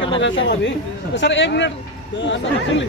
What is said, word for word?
sir एक minute